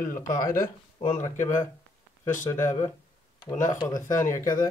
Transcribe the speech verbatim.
القاعدة ونركبها في السدابة، ونأخذ الثانية كذا